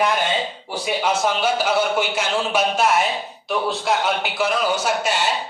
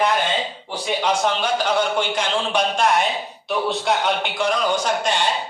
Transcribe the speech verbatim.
है उससे असंगत अगर कोई कानून बनता है तो उसका अल्पीकरण हो सकता है।